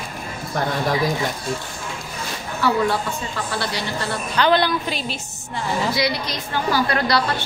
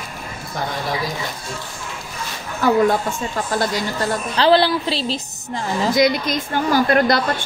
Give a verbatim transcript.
Parang gagawin yung plastic. Ah, wala pa sir. Papalagay nyo talaga. Ah, walang freebies na ano? Jelly case lang mga. Pero dapat